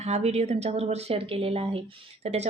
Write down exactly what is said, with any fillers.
हा व्हिडिओ तुमच्याबरोबर शेअर केलेला आहे. तर त्याच्या